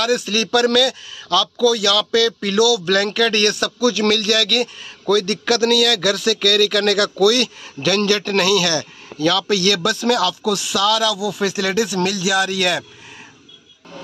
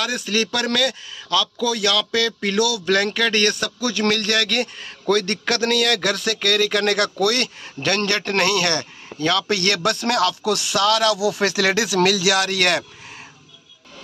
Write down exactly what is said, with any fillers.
सारे स्लीपर में आपको यहाँ पे पिलो, ब्लैंकेट ये सब कुछ मिल जाएगी, कोई दिक्कत नहीं है। घर से कैरी करने का कोई झंझट नहीं है। यहाँ पे ये बस में आपको सारा वो फैसिलिटीज मिल जा रही है।